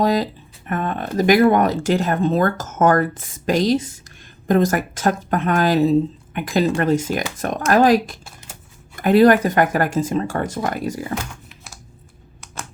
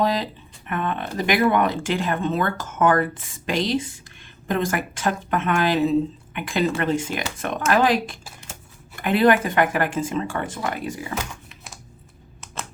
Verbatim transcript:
Uh, the bigger wallet did have more card space, but it was like tucked behind and I couldn't really see it. So I like, I do like the fact that I can see my cards a lot easier.